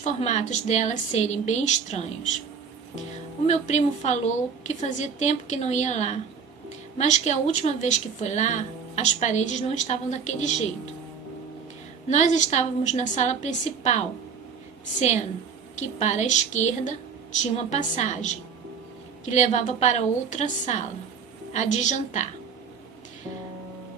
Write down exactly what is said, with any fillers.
formatos dela serem bem estranhos. O meu primo falou que fazia tempo que não ia lá, mas que a última vez que foi lá, as paredes não estavam daquele jeito. Nós estávamos na sala principal, sendo que para a esquerda tinha uma passagem que levava para outra sala, a de jantar.